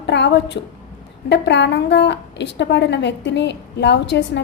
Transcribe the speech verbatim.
రావచ్చు. అంటే ప్రాణంగా ఇష్టపడిన వ్యక్తిని, లవ్ చేసిన